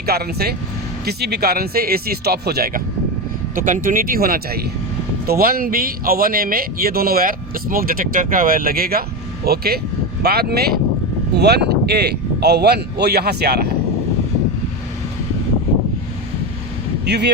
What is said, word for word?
कारण से किसी भी कारण से एसी स्टॉप हो जाएगा तो कंटिन्यूटी होना चाहिए। तो वन बी और वन ए में ये दोनों वायर स्मोक डिटेक्टर का वायर लगेगा। ओके, बाद में वन ए और वन वो यहाँ से आ रहा है। यूवी